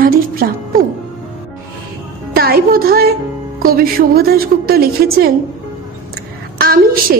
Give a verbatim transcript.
নারীর প্রাপ্য। তাই বোধহয় কবি শুভ দাশগুপ্ত লিখেছেন, আমি সেই